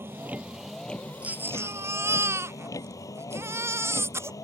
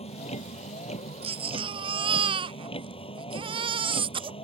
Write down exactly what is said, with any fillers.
(no speech)